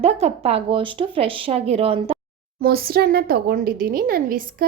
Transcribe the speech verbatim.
ಅರ್ಧ ಕಪ್ ಆಗುವಷ್ಟು ಫ್ರೆಶ್ ಆಗಿರೋ ಅಂಥ ಮೊಸರನ್ನ ತೊಗೊಂಡಿದ್ದೀನಿ. ನಾನು ವಿಸ್ಕರ್